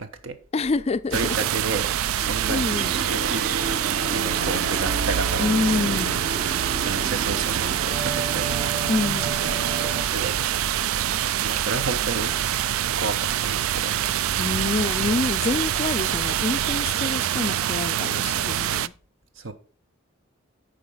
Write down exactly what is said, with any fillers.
なくて取り立てでそんなにいいポークだったらその写真集もなかったりで、それは本当に怖かったんですけど、もうみんな全員怖いですよね。運転してる人も怖いかもしれない。そう